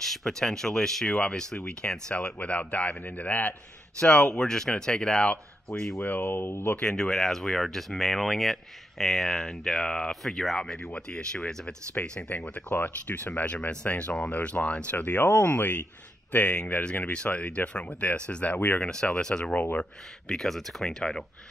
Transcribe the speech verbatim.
potential issue. Obviously, we can't sell it without diving into that. So we're just going to take it out. We will look into it as we are dismantling it and uh, figure out maybe what the issue is. If it's a spacing thing with the clutch, do some measurements, things along those lines. So the only thing that is going to be slightly different with this is that we are going to sell this as a roller because it's a clean title.